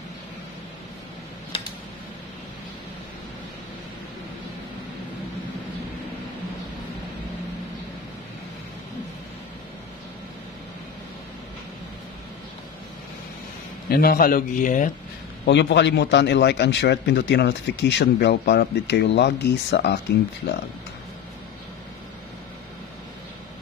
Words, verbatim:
Yan mga kalugiyet. Huwag niyo po kalimutan i-like and share at pindutin ang notification bell para update kayo lagi sa aking vlog.